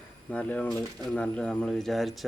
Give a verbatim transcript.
നല്ല നമ്മൾ നല്ല നമ്മൾ വിചാരിച്ച